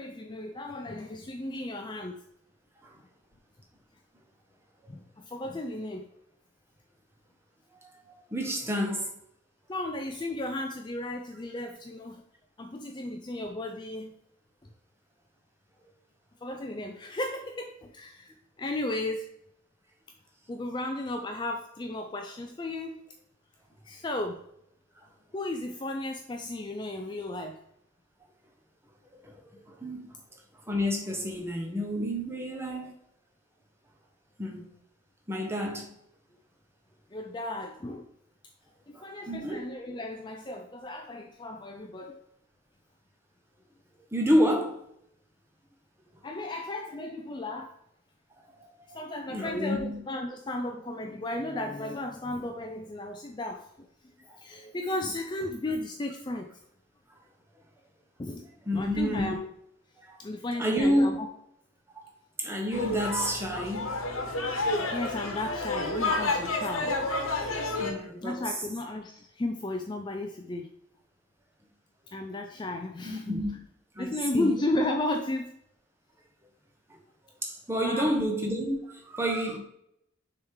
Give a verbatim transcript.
If you know it, that one that you be swinging your hands. I've forgotten the name. Which stance? That one that you swing your hand to the right, to the left, you know, and put it in between your body. I've forgotten the name. Anyways, we'll be rounding up. I have three more questions for you. So, who is the funniest person you know in real life? Funniest person I know in real life? Hmm. My dad. Your dad. The funniest person I know in real life is myself because I act like a twat for everybody. You do what? I mean, I try to make people laugh. Sometimes my friend tells me to go and do stand up comedy, but I know that if I go and stand up anything, I will sit down. Because I can't bear the stage fright. Mm-hmm. I think I am. I'm the funniest are you, are you that shy? Yes, I'm that shy. When it comes to the crowd. That's why I could not ask him for his number yesterday. I'm that shy. There's no even do about it. But you don't look, you don't, but you,